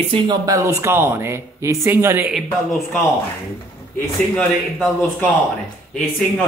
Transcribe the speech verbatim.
Il signor Berlusconi, il signore Berlusconi, il signore Berlusconi, il signor